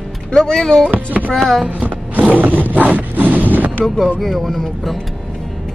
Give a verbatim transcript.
Love, ayun o, it's a prank. Love, gagi, ako na mag-prank.